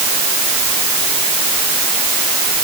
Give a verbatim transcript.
(no speech)